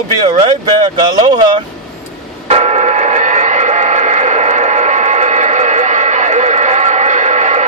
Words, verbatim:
We'll be right back. Aloha.